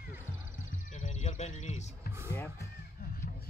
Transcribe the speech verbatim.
Yeah, man, you gotta bend your knees. Yeah.